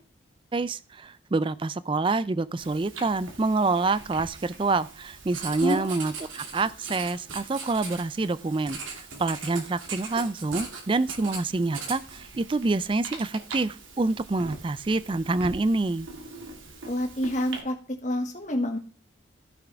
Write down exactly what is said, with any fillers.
Guys, beberapa sekolah juga kesulitan mengelola kelas virtual, misalnya mengatur hak akses atau kolaborasi dokumen. Pelatihan praktik langsung dan simulasi nyata itu biasanya sih efektif untuk mengatasi tantangan ini. Pelatihan praktik langsung memang